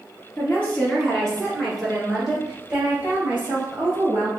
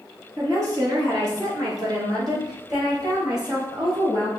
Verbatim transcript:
But no sooner had I set my foot in London than I found myself overwhelmed